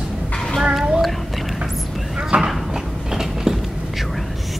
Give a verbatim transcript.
Main. But, you know, trust.